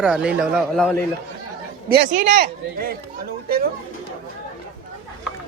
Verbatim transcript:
લઈ લો લાવો લાવો લઈ લો બેસીને